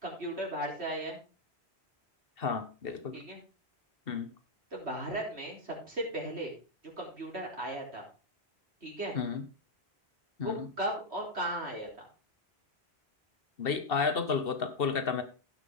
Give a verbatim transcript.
Computer बाहर से आया है। हाँ बिल्कुल। ठीक है। हम्म तो भारत में सबसे पहले जो कंप्यूटर आया था, ठीक है, हम्म वो हम्म कब और कहाँ आया था? भाई आया तो कोलकाता कोलकाता में